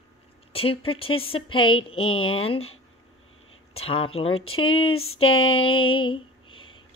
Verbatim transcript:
to participate in Toddler Tuesday.